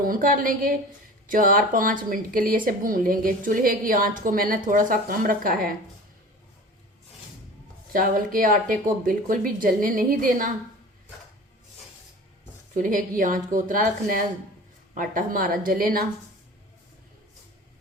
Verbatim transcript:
भून कर लेंगे। चार पाँच मिनट के लिए इसे भून लेंगे। चूल्हे की आंच को मैंने थोड़ा सा कम रखा है। चावल के आटे को बिल्कुल भी जलने नहीं देना। चूल्हे की आंच को उतना रखना है आटा हमारा जले ना।